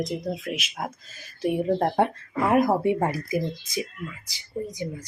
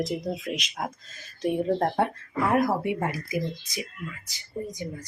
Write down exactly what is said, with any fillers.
একদম ফ্রেশ ভাত। তো এই হলো ব্যাপার। আর হবে বাড়িতে হচ্ছে মাছ, ওই যে মাছ